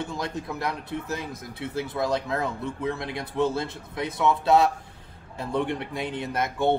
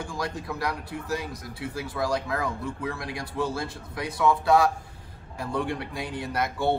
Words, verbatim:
than likely come down to two things, and two things where I like Maryland. Luke Weirman against Will Lynch at the face-off dot, and Logan McNaney in that goal.